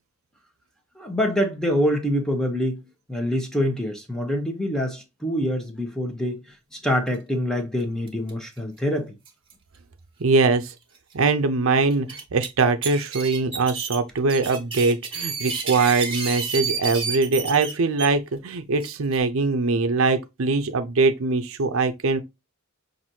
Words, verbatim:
But that the old T V probably at least twenty years. Modern T V lasts two years before they start acting like they need emotional therapy. Yes, and mine started showing a software update required message every day. I feel like it's nagging me, like please update me so I can